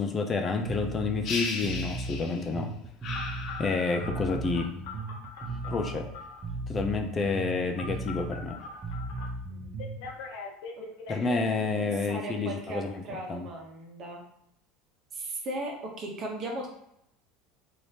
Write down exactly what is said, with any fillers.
svuotare anche l'autunno dei miei figli? No, assolutamente no. È qualcosa di croce, totalmente negativo per me. Per me i figli sono la cosa più importante. Se, ok, cambiamo